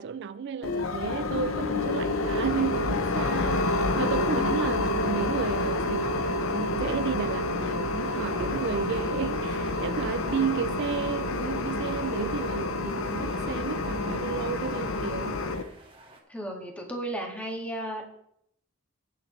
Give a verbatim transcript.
Chỗ nóng nên là thấy tôi không muốn chỗ lạnh quá nên là và tôi cũng nghĩ là mấy người dễ đi Đà Lạt nhiều mà những người ghê em nói đi cái xe đi xe đấy thì là đi xe mất khoảng bao lâu với bao nhiêu. Thường thì tụi tôi là hay uh,